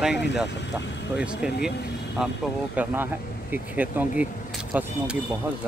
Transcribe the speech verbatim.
ही नहीं जा सकता। तो इसके लिए हमको वो करना है कि खेतों की फसलों की बहुत